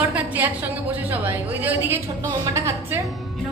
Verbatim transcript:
খাচ্ছি একসঙ্গে বসে সবাই। ওই যে ওইদিকে ছোট্ট মাম্মাটা খাচ্ছে।